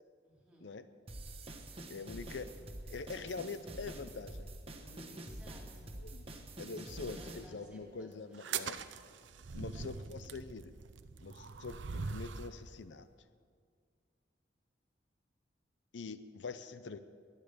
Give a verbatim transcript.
Uhum. Não é? É a única. É, é realmente a vantagem. É da pessoa ter alguma coisa a marcar. Uma pessoa que possa ir, uma pessoa que comete um assassinato e vai-se